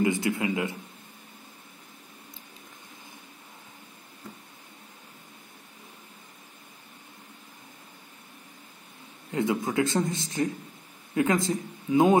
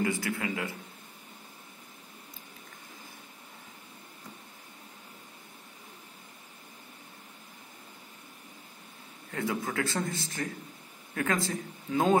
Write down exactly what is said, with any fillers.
is defender. Here's the protection history. You can see no